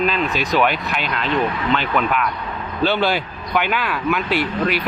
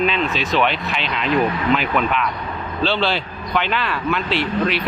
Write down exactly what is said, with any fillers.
แน่นสวยๆใครหาอยู่ไม่ควรพลาดเริ่มเลยไฟหน้ามันติรี